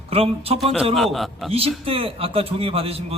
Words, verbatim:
그럼 첫 번째로 이십 대 아까 종이 받으신 분